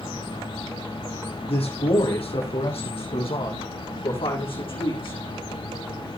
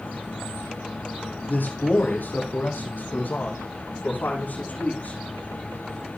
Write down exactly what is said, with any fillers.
This glorious efflorescence goes on for five or six weeks.